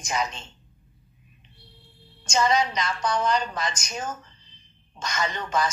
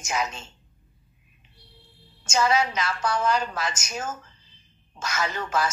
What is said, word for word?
জানে, যারা না পাওয়ার মাঝেও ভালোবাসে।